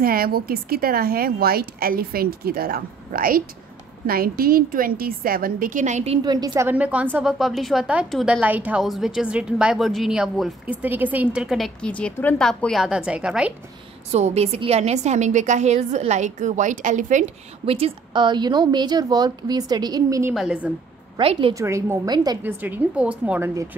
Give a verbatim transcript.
है वो किसकी तरह है, वाइट एलिफेंट की तरह, राइट। नाइनटीन ट्वेंटी सेवन, देखिए नाइनटीन ट्वेंटी सेवन में कौन सा वर्क पब्लिश हुआ था, to the light house, which is written by Virginia Woolf. इस तरीके से इंटरकनेक्ट कीजिए, तुरंत आपको याद आ जाएगा, right. So basically Ernest Hemingway का hills like white elephant, which is you know major work we study in minimalism, right, literary movement that we studied in post modern literature.